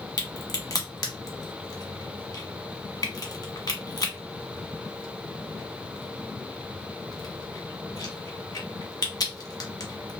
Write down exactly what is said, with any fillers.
(no speech)